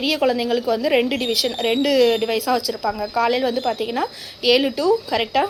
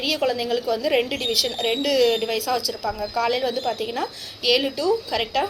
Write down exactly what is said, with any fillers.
பெரிய குழந்தைங்களுக்கு வந்து ரெண்டு டிவிஷன் ரெண்டு டிவைஸாக வச்சுருப்பாங்க. காலையில் வந்து பார்த்திங்கன்னா ஏழு டு கரெக்டாக